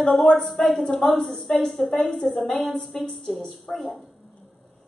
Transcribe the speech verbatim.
The Lord spake unto Moses face to face as a man speaks to his friend.